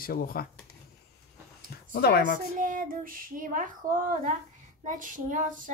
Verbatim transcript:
Веселуха. Ну давай, Макс. Следующего хода начнется.